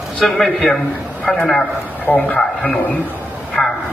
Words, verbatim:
ซึ่งไม่เพียงพัฒนาโครงข่ายถนนหาก